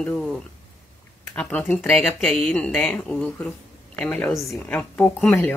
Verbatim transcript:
do a pronta entrega, porque aí, né, o lucro é melhorzinho, é um pouco melhor.